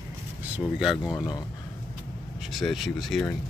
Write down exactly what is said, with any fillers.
This is what we got going on. She said she was hearing